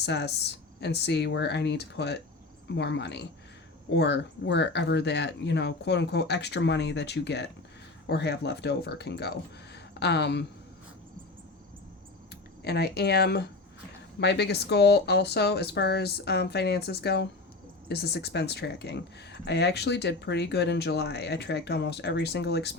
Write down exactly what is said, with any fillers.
assess and see where I need to put more money, or wherever that, you know, quote unquote extra money that you get or have left over can go. Um, and I am, my biggest goal also as far as um, finances go is this expense tracking. I actually did pretty good in July. I tracked almost every single expense